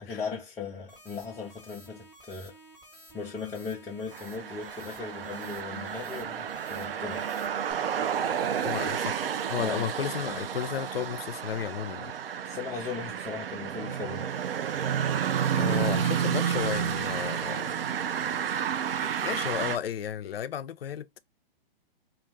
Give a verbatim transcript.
اكيد عارف آه، اللي حصل الفتره اللي فاتت. آه، برشلونه كملت كملت كملت وجت في الاخر قبل النهائي كانت كده. هو لا هو كل سنة كل سنة بتقعد نفس السيناريو عموما يعني. بس انا ما اظنش بصراحه كان المفروض يكسبوا. هو حكاية الماتش هو إن ماشي هو هو إيه يعني اللعيبة عندكم هي اللي بت...